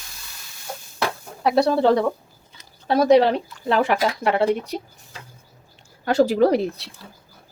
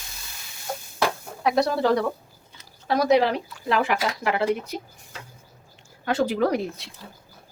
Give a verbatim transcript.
এক গ্লাসের মতো জল দেবো। তার মধ্যে এবার আমি লাউ শাকটা ডাটাটা দিয়ে দিচ্ছি আর সবজিগুলো দিয়ে দিচ্ছি।